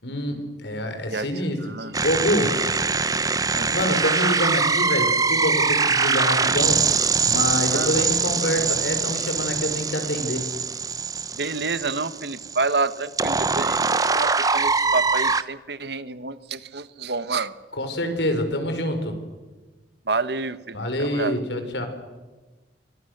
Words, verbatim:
Hum, é, é E sinistro. adianta. Ô, Will, mano, estão me ligando aqui, velho. Desculpa, eu vou ter que desligar rapidão. Mas depois a Ah, gente conversa. É, estão me chamando aqui, eu tenho que atender. beleza, não, Felipe? Vai lá, tranquilo. Depois a gente continua trocando esse papo aí, que sempre rende muito, sempre muito bom, mano. Com certeza, tamo junto. Valeu, Felipe. Abraço. Valeu, tchau, tchau.